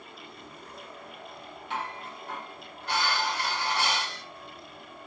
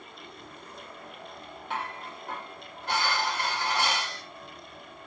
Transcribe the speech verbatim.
(no speech)